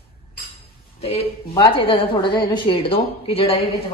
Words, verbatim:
ਤੇ ਬਾਅਦ ਚ ਇਹਦਾ ਥੋੜਾ ਜਿਹਾ ਇਹਨੂੰ ਛੇੜ ਦੋ ਕਿ ਜਿਹੜਾ ਇਹ ਵਿੱਚ